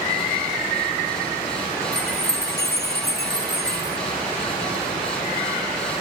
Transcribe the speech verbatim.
(no speech)